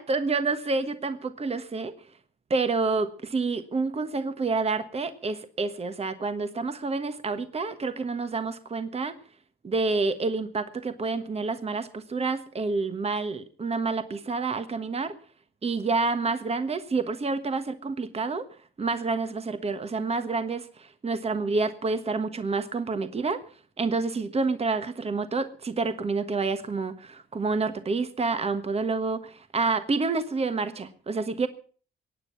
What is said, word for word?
To yo no sé, yo tampoco lo sé, pero si un consejo pudiera darte es ese, o sea, cuando estamos jóvenes ahorita, creo que no nos damos cuenta de el impacto que pueden tener las malas posturas, el mal, una mala pisada al caminar, y ya más grandes, si de por sí ahorita va a ser complicado, más grandes va a ser peor, o sea, más grandes nuestra movilidad puede estar mucho más comprometida. Entonces, si tú también trabajas remoto, sí te recomiendo que vayas como, como a un ortopedista, a un podólogo, a, pide un estudio de marcha. O sea, si tienes